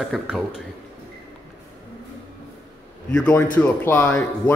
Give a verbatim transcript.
second coating. You're going to apply one